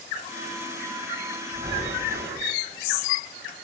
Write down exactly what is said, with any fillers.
(no speech)